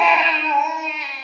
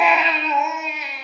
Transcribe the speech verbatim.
(no speech)